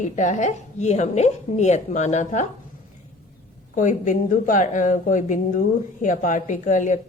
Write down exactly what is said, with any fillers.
Theta है, ये हमने नियत माना था। कोई बिंदु कोई बिंदु या पार्टिकल या